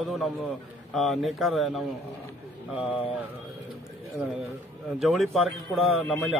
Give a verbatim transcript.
ನಮ್ಮ ನೇಕಾರ ನಾವು ಜವಳಿ ಪಾರ್ಕ್ ಕೂಡ ನಮ್ಮಲ್ಲಿ